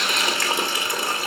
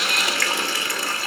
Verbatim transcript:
(no speech)